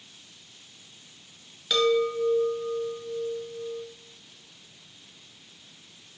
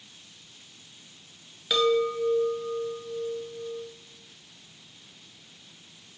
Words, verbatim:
(no speech)